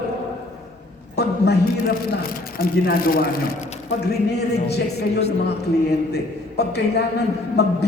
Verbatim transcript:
Pag mahirap na ang ginagawa nyo, pag rene-reject kayo ng mga kliyente, pag kailangan mag